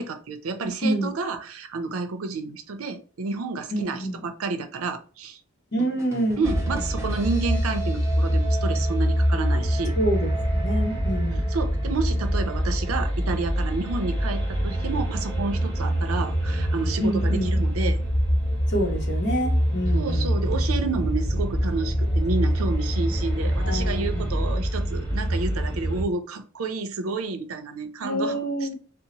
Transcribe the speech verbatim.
かっていうとやっぱり生徒があの外国人の人で、で日本が好きな人ばっかりだから、うんうんまずそこの人間関係のところでもストレスそんなにかからないし、そうですね、うん、そうでもし例えば私がイタリアから日本に帰ったとしてもパソコン一つあったらあの仕事ができるので、うんうん、そうですよね、うん、そうそうで教えるのもねすごく楽しくてみんな興味津々で、私が言うことを一つ何か言っただけでおおかっこいいすごいみたいなね感動、うん